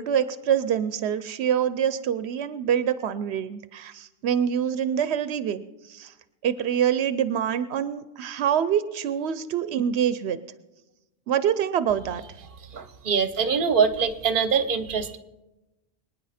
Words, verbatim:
to express themselves, share their story, and build a confidence when used in the healthy way. It really demand on how we choose to engage with. What do you think about that? Yes, and you know what? Like another interest